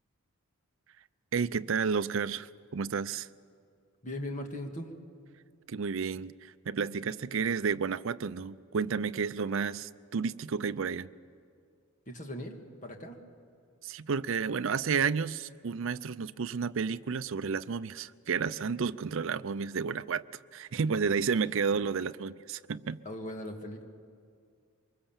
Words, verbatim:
Hey, ¿qué tal, Oscar? ¿Cómo estás? Bien, bien, Martín, ¿y tú? Aquí muy bien. Me platicaste que eres de Guanajuato, ¿no? Cuéntame qué es lo más turístico que hay por allá. ¿Piensas venir para acá? Sí, porque, bueno, hace años un maestro nos puso una película sobre las momias, que era Santos contra las momias de Guanajuato. Y pues de ahí se me quedó lo de las momias. Ah, muy buena la peli.